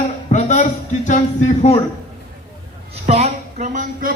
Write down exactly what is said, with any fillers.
brothers kitchen sea food stall क्रमांक